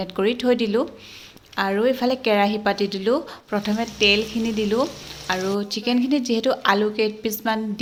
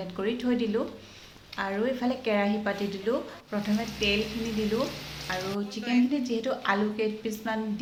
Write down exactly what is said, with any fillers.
add কৰি থৈ দিলোঁ আৰু এফালে কেৰাহী পাতি দিলোঁ প্ৰথমে তেলখিনি দিলোঁ আৰু চিকেনখিনি যেহেতু আলু কেইপিছমান